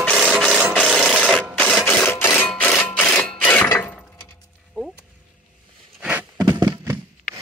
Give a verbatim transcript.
(no speech)